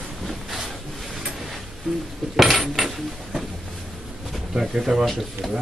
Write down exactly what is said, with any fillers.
Так, это ваше все, да?